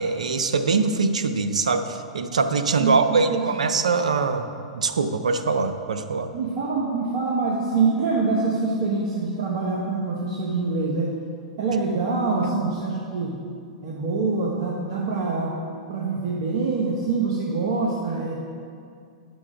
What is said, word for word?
É, isso é bem do feitio dele, sabe? Ele tá pleiteando algo, aí ele começa a. Desculpa, pode falar, pode falar. Me fala, me fala mais assim, dessa sua experiência de trabalhar como professor de inglês. Né? Ela é legal, assim, você acha que é boa, dá, dá para viver bem, assim, você gosta? É...